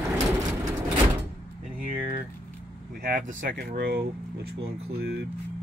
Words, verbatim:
In here we have the second row, which will include